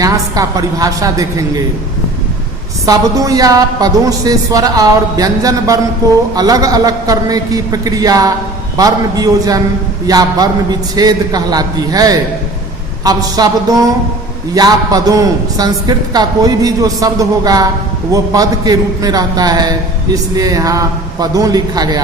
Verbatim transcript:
न्यास का परिभाषा देखेंगे। शब्दों या पदों से स्वर और व्यंजन वर्ण को अलग अलग करने की प्रक्रिया वर्ण वियोजन या वर्ण विच्छेद कहलाती है। अब शब्दों या पदों, संस्कृत का कोई भी जो शब्द होगा वो पद के रूप में रहता है, इसलिए यहाँ पदों लिखा गया।